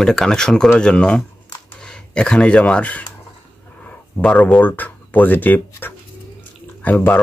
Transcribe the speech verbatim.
এটা কানেকশন করার জন্য এখানে যে আমার বারো ভোল্ট পজিটিভ, আমি বারো